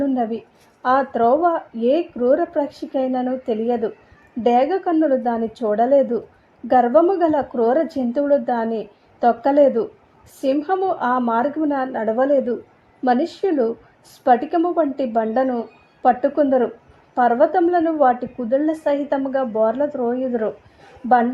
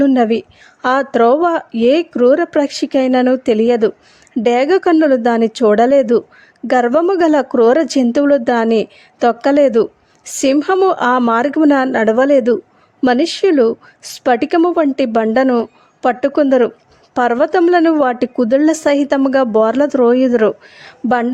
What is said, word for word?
ఉన్నవి. ఆ త్రోవ ఏ క్రూర పక్షికైనాను తెలియదు. డేగ కన్నులు దాన్ని చూడలేదు. గర్వము గల క్రూర జంతువులు దాన్ని తొక్కలేదు. సింహము ఆ మార్గమున నడవలేదు. మనుష్యులు స్ఫటికము వంటి బండను పట్టుకుందరు. పర్వతములను వాటి కుదుళ్ల సహితముగా బోర్ల త్రోయుదురు. బండ